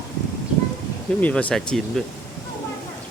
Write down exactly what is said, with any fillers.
ไม่มีภาษาจีนด้วย